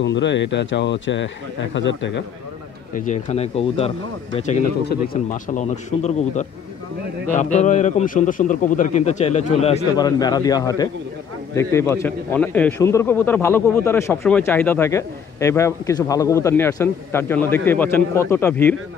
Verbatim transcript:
বন্ধুরা এটা চাওয়া হচ্ছে এক হাজার টাকা। এই যে এখানে কবুতর বেচা কিনা চলছে, দেখছেন মাশাআল্লাহ অনেক সুন্দর কবুতর। আপনারা এরকম সুন্দর সুন্দর কবুতর কিনতে চাইলে চলে আসতে পারেন মেরাদিয়া হাটে। দেখতেই পাচ্ছেন অনেক সুন্দর কবুতর, ভালো কবুতরের সবসময় চাহিদা থাকে। এইভাবে কিছু ভালো কবুতর নিয়ে আসছেন, তার জন্য দেখতেই পাচ্ছেন কতটা ভিড়।